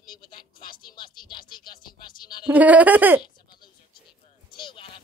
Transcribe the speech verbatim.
me with that crusty, musty, dusty, gusty, rusty, not a loser cheaper. Two out of